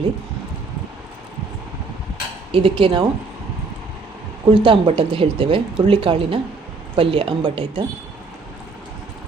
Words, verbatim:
ಇದಕ್ಕೆ ನಾವು ಕುಳ್ತ ಅಂಬಟ್ಟು ಅಂತ ಹೇಳ್ತೇವೆ, ಹುರುಳಿಕಾಳಿನ ಪಲ್ಯ ಅಂಬಟ್ಟು ಆಯಿತಾ.